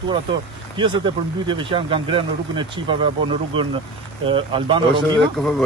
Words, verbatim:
Tur ato pjesët e përmbytjeve që janë kanë ngrenë në rrugën e Çifave apo në rrugën Albano Romina.